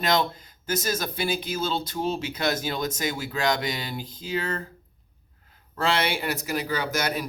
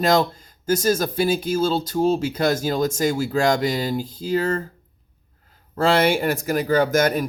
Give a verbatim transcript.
Now, this is a finicky little tool because, you know, let's say we grab in here, right? And it's going to grab that in